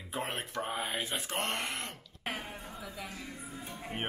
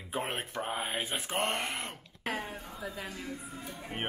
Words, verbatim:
Garlic fries, let's go! But then we